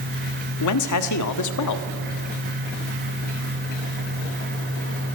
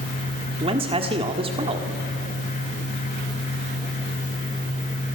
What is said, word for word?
Whence has he all this wealth?